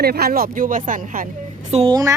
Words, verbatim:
ในพันหลอบยูบสันคันสูงนะ